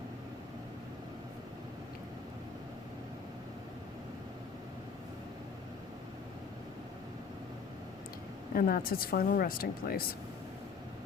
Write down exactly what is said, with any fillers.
And that's its final resting place.